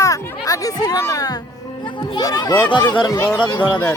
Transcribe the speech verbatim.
আগে ছিল না বড়টাতে ধরেন বড়টাতে ধরা দেন